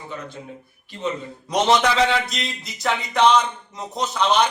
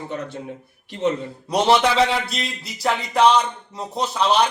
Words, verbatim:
করার জন্য কি বলবেন? মমতা ব্যানার্জি দ্বিচারিতার মুখোশ আবার